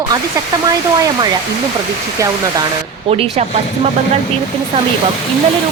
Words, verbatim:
അതിശക്തമായതോ ആയ മഴ ഇന്നും പ്രതീക്ഷിക്കാവുന്നതാണ്. ഒഡീഷ പശ്ചിമ ബംഗാൾ തീരത്തിന് സമീപം ഇന്നലെ